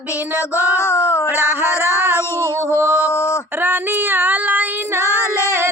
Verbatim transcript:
बिन गोड़ा हराऊ हो रनिया लाइन ले